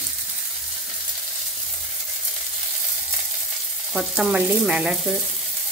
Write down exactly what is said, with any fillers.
கொத்தமல்லி, மிளகு,